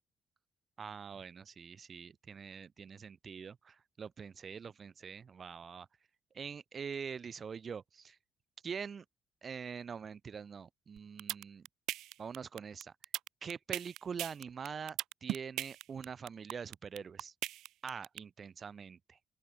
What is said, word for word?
Ah, bueno, sí, sí, tiene, tiene sentido. Lo pensé, lo pensé. Va, va, va. En, eh, listo, voy yo. ¿Quién? Eh, no, mentiras, no. Mm, vámonos con esta. ¿Qué película animada tiene una familia de superhéroes? A. Intensamente.